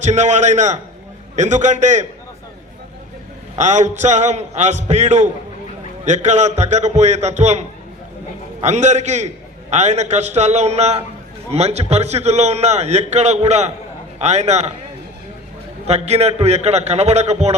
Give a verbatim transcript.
చిన్నవాడైనా, ఎందుకంటే ఆ ఉత్సాహం, ఆ స్పీడు ఎక్కడ తగ్గకపోయే తత్వం అందరికీ ఆయన కష్టాల్లో ఉన్నా, మంచి పరిస్థితుల్లో ఉన్నా ఎక్కడ కూడా ఆయన తగ్గినట్టు ఎక్కడ కనబడకపోవడం